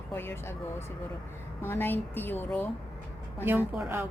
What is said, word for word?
four years ago, siguro mga ninety euro. Yung four hours.